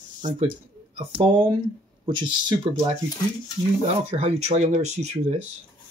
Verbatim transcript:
I put a foam, which is super black. You, you, you, I don't care how you try, you'll never see through this.